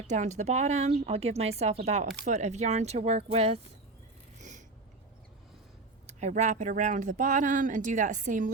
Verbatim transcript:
down to the bottom. I'll give myself about a foot of yarn to work with. I wrap it around the bottom and do that same loop